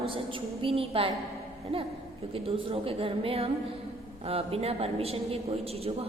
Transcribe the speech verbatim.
उसे छू भी नहीं पाए, है ना, क्योंकि दूसरों के घर में हम बिना परमिशन के कोई चीज़ों को